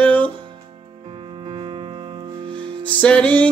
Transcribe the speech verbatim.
Setting